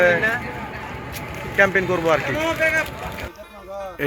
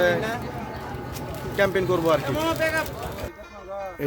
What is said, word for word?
Campaign করবো আর কি।